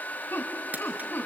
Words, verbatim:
(no speech)